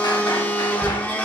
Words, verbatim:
(no speech)